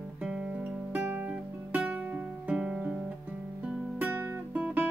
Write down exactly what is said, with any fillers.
(no speech)